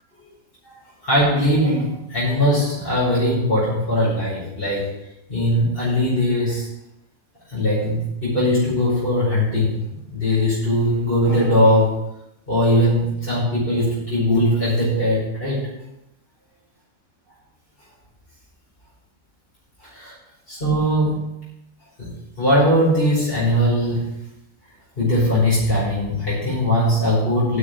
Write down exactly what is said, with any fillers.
I believe animals are very important for our life. Like in early days, like people used to go for hunting. They used to go with a dog, or even some people used to keep wolf as their pet, right? So, what about these animal with the funny timing? I think once a goat